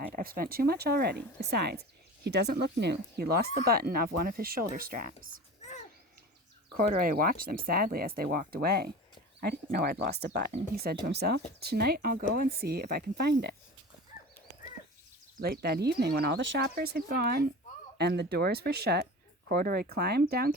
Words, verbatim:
I've spent too much already. Besides, he doesn't look new. He lost the button off one of his shoulder straps. Corduroy watched them sadly as they walked away. I didn't know I'd lost a button, he said to himself. Tonight I'll go and see if I can find it. Late that evening, when all the shoppers had gone and the doors were shut, Corduroy climbed down